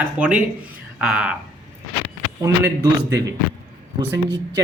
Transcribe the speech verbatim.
তারপরে অন্যের দোষ দেবে। প্রসেনজিৎ